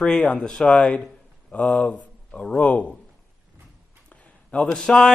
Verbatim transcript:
tree on the side of a road. Now the sign